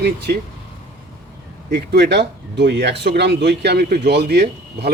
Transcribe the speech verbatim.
নিচ্ছি একটু এটা দই, একশো গ্রাম দইকে আমি একটু জল দিয়ে ভালো